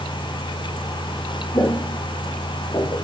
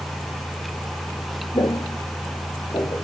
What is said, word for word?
(no speech)